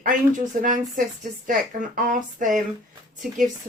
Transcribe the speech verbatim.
angels and ancestors deck and ask them to give